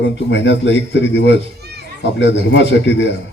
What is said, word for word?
परंतु महिन्यातला एक तरी दिवस आपल्या धर्मासाठी द्या.